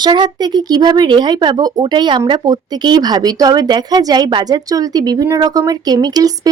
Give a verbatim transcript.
মশার হাত থেকে কিভাবে রেহাই পাবো ওটাই আমরা প্রত্যেকেই ভাবি, তবে দেখা যায় বাজার চলতি বিভিন্ন রকমের কেমিক্যাল স্প্রে